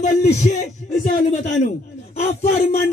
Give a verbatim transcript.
መልሼ እዛው ልመጣ ነው አፋር ማን